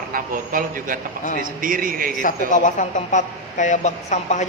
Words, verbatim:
warna botol juga tempat uh, sendiri kayak gitu. Satu kawasan tempat kayak bak sampah aja